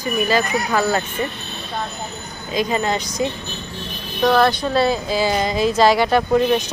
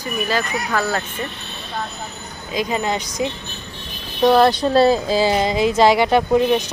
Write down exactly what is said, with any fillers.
মিলে খুব ভালো লাগছে এখানে আসছি। তো আসলে এই জায়গাটা পরিবেশটা